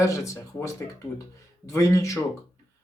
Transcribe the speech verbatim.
Держиться, хвостик тут. Двойничок.